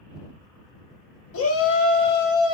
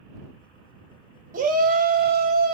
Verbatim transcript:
(no speech)